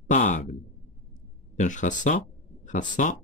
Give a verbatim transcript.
طابل. إذا خاصة خاصة